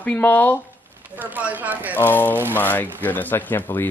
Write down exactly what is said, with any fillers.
shopping mall? For Polly Pocket. Oh my goodness, I can't believe